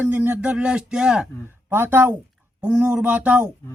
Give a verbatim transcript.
నిద్రలేస్తే పాతావు పుంగనూరు పోతావు